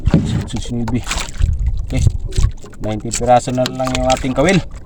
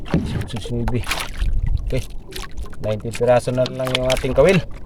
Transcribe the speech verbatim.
susubi. Okay, ninety piraso na lang yung ating kawil.